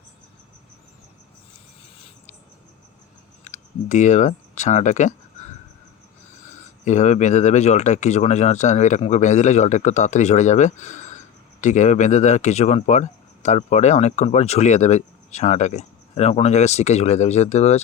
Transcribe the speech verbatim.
দিয়ে এবার ছানাটাকে এভাবে বেঁধে দেবে। জলটা কিছুক্ষণের জন্য এরকম করে বেঁধে দিলে জলটা একটু তাড়াতাড়ি ঝরে যাবে। ঠিক এভাবে বেঁধে দেওয়ার কিছুক্ষণ পর তারপরে অনেকক্ষণ পর ঝুলিয়ে দেবে ছানাটাকে, এরকম কোনো জায়গায় শিকে ঝুলিয়ে দেবে। যেতে